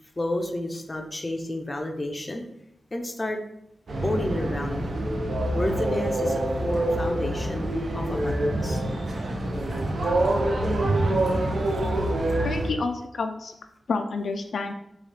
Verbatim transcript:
flows when you stop chasing validation and start owning your value. Worthiness is a core foundation of abundance. Purity also comes from understanding.